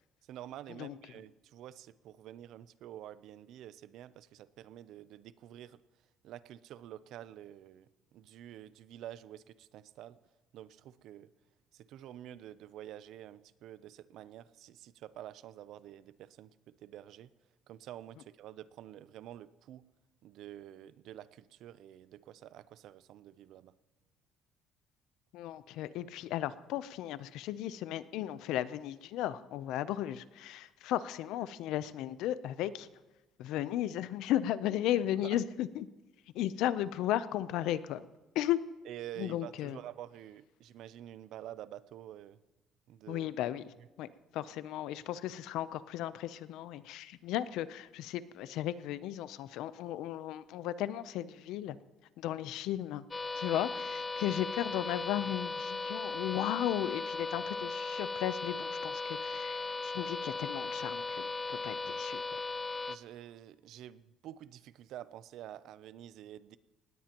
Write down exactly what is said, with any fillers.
C'est normal et même, Donc, euh, euh, tu vois, c'est pour revenir un petit peu au Airbnb, euh, c'est bien parce que ça te permet de, de découvrir la culture locale euh, du, euh, du village où est-ce que tu t'installes. Donc, je trouve que c'est toujours mieux de, de voyager un petit peu de cette manière si, si tu n'as pas la chance d'avoir des, des personnes qui peuvent t'héberger. Comme ça, au moins, tu es capable de prendre le- vraiment le pouls de, de la culture et de quoi ça, à quoi ça ressemble de vivre là-bas. donc, euh, et puis, alors, pour finir, parce que je te dis, semaine un, on fait la Venise du Nord, on va à Bruges. Forcément, on finit la semaine deux avec Venise, la vraie Venise, histoire de pouvoir comparer, quoi. Et euh, il va Donc, euh, toujours avoir, eu, j'imagine, une balade à bateau euh, de... oui, bah oui, oui, forcément. Et je pense que ce sera encore plus impressionnant. Et bien que, je sais, pas, c'est vrai que Venise, on s'en fait, on, on- on- on voit tellement cette ville dans les films, tu vois, que j'ai peur d'en avoir une vision, waouh, et puis d'être un peu déçue sur place. Mais bon, je pense que c'est une ville qui a tellement de charme que on peut pas être déçu, quoi. J'ai j'ai beaucoup de difficultés à penser à, à Venise et